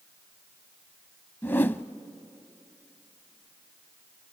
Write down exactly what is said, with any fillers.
(no speech)